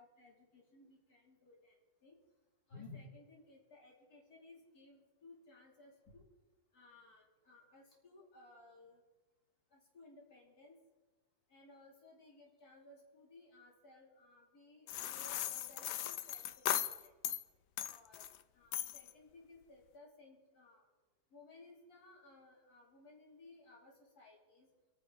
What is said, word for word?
of the education, we can do it anything. Or second thing is the education is gives to chance us to uh, uh, us to uh, us to independence, and also they give chances to the uh, self uh, we self independence. Or uh, second thing is that the cent- uh, women is the uh, uh, women in the our societies